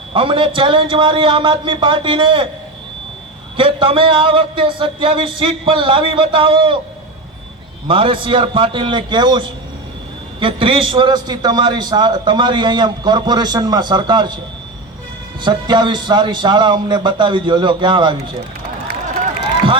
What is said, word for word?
અમને ચેલેન્જ મારી આમ આદમી પાર્ટીને કે તમે આ વખતે સત્યાવીસ સીટ પર લાવી બતાવો. મારે સી આર પાટીલને કહેવું છે કે ત્રીસ વર્ષથી તમારી તમારી અહીંયા કોર્પોરેશનમાં સરકાર છે. સત્યાવીસ સારી શાળા અમને બતાવી દો. લો ક્યાં આવી છે?